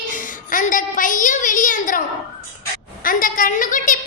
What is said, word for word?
அந்த பையும் வெளியே வந்துடும். அந்த கண்ணுக்குட்டி